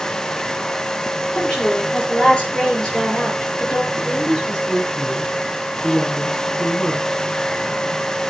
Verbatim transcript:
Eventually, like the last grains ran out. The dark days were still few, the young ones still worked.